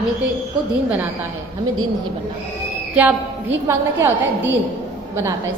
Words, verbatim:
आदमी को दीन बनाता है, हमें दीन नहीं बनना। क्या भीख मांगना क्या होता है? दीन बनाता है।